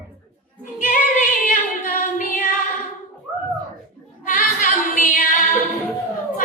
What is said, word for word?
Ngeli yang kamiau, ah kamiau.